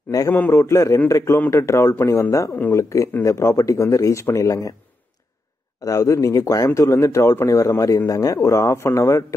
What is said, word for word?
நெகமம் ரோட்டில் ரெண்டரை kilometre travel பண்ணி வந்தால் உங்களுக்கு இந்த ப்ராப்பர்ட்டிக்கு வந்து ரீச் பண்ணிடலாங்க. அதாவது நீங்கள் கோயம்புத்தூர்லேருந்து ட்ராவல் பண்ணி வர்ற மாதிரி இருந்தாங்க ஒரு ஆஃப் அன் ஹவர்